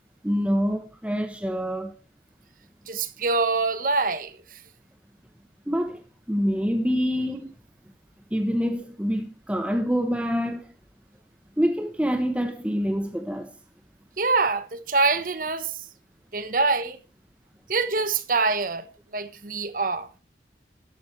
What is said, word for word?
No pressure. Just pure life. But maybe even if we can't go back, we can carry that feelings with us. Yeah, the child in us didn't die. They're just tired, like we are.